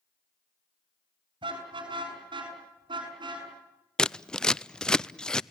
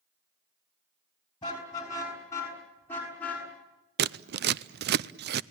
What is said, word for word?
(no speech)